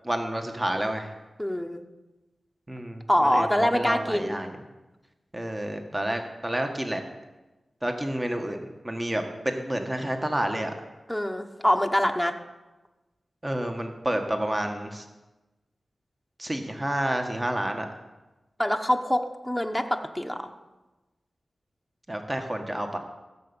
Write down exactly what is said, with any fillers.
วันวันสุดท้ายแล้วไงอืมอืมอ๋อตอนแรกไม่กล้ากินเออตอนแรกตอนแรกก็กินแหละแต่ว่ากินเมนูอื่นมันมีแบบเป็นเหมือนคล้ายๆตลาดเลยอ่ะอืมอ๋อเหมือนตลาดนัดเออมันเปิดประมาณสี่ห้าสี่ห้าล้านอ่ะแล้วเขาพกเงินได้ปกติหรอแล้วแต่คนจะเอาปะ